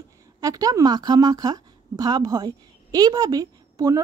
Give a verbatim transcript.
একটা মাখা মাখা ভাব হয়। এইভাবে পনেরো